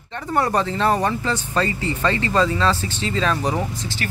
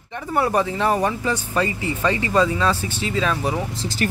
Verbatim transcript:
அடுத்த மாடல் பார்த்தீங்கன்னா one plus five D five D பார்த்தீங்கன்னா சிக்ஸ் ஜிபி ரேம் வரும், சிக்ஸ்டி